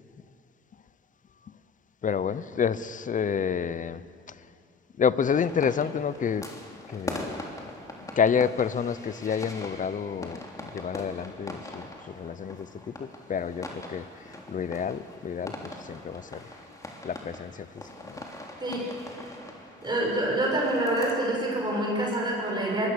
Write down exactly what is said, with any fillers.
Pero bueno, es, eh, digo, pues es interesante, ¿no? Que, que, que haya personas que sí hayan logrado llevar adelante su, sus relaciones de este tipo, pero yo creo que lo ideal, lo ideal pues siempre va a ser la presencia física. Sí, yo, yo, yo también, la verdad es que yo estoy como muy casada con la idea